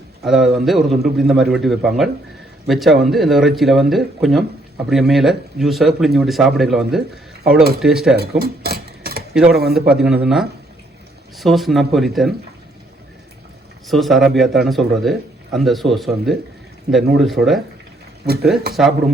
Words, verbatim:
அதாவது வந்து ஒரு துண்டு இப்படி இந்த மாதிரி வெட்டி வைப்பாங்க. வச்சா வந்து இந்த இறைச்சியில் வந்து கொஞ்சம் அப்படியே மேலே ஜூஸாக புளிஞ்சு விட்டு சாப்பிடல வந்து அவ்வளோ ஒரு டேஸ்ட்டாக இருக்கும். இதோட வந்து பார்த்திங்கன்னா சோஸ் நப்போலித்தன், சோஸ் அரபியாத்தான்னு சொல்கிறது, அந்த சோஸ் வந்து இந்த நூடுல்ஸோட விட்டு சாப்பிடும்